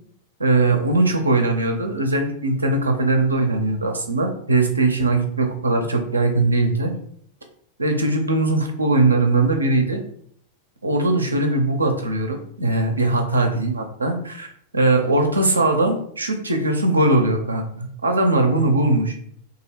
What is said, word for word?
Ee, onu çok oynanıyordu. Özellikle internet kafelerinde oynanıyordu aslında. PlayStation'a gitmek o kadar çok yaygın değilken. Ve çocukluğumuzun futbol oyunlarından da biriydi. Orada da şöyle bir bug hatırlıyorum. Ee, bir hata diyeyim hatta. Ee, orta sahadan şut çekiyorsun, gol oluyor kanka. Adamlar bunu bulmuş.